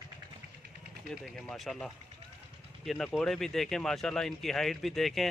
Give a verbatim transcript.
ये देखें माशाल्लाह, ये नकोड़े भी देखें माशाल्लाह, इनकी हाइट भी देखें।